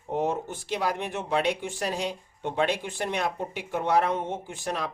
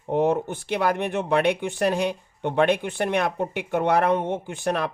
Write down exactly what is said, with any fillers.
और उसके बाद में जो बड़े क्वेश्चन है तो बड़े क्वेश्चन में आपको टिक करवा रहा हूँ, वो क्वेश्चन आप